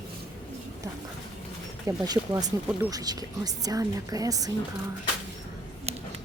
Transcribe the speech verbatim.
Так, я бачу класні подушечки. Ось ця м'якесенька.